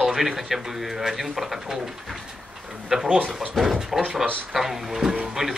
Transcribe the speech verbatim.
Положили хотя бы один протокол допроса, поскольку в прошлый раз там были